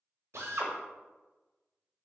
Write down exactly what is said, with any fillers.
(no speech)